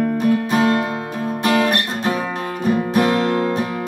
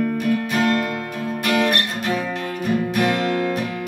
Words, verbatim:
(no speech)